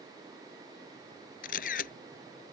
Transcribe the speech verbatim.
(no speech)